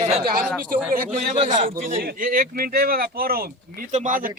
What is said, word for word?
एक मिनिट आहे बघा पोरं, मी तर माझं